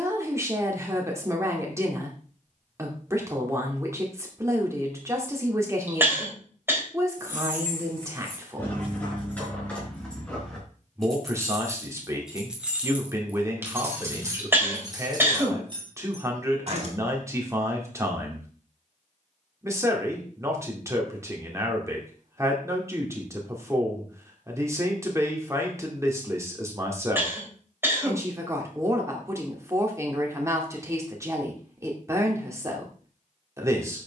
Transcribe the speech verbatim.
The girl who shared Herbert's meringue at dinner, a brittle one which exploded just as he was getting it, was kind and tactful. More precisely speaking, you have been within half an inch of being paired alive two hundred ninety-five times. Mysseri, not interpreting in Arabic, had no duty to perform, and he seemed to be faint and listless as myself. And she forgot all about putting the forefinger in her mouth to taste the jelly. It burned her so. This